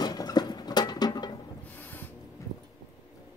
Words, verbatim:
(no speech)